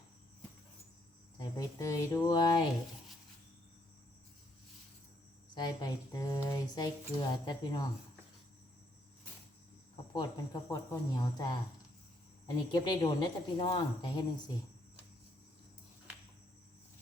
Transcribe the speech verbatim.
ใส่ใบเตยด้วยใส่ใบเตยใส่เกลือจ้ะพี่น้องข้าวโพดเป็นข้าวโพดข้าวเหนียวจ้ะอันนี้เก็บได้โดนนะจ้ะพี่น้องแต่ให้หนึ่งสิ